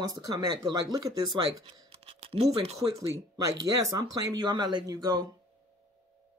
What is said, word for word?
wants to come at, but like, look at this, like moving quickly. Like, yes, I'm claiming you. I'm not letting you go.